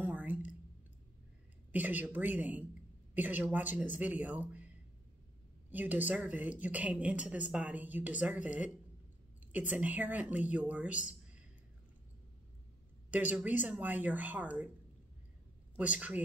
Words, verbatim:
snoring, because you're breathing, because you're watching this video. You deserve it. You came into this body. You deserve it. It's inherently yours. There's a reason why your heart was created.